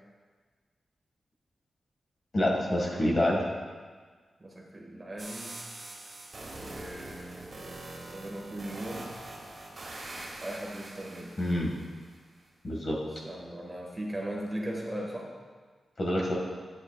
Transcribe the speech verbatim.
لا بس ماسك في ايد عادي. ماسك في الايد عادي. استخدمه كل يوم. اي حد يستخدمه. امم بالظبط. انا في كمان ليك سؤال صح؟ فضلك سؤال.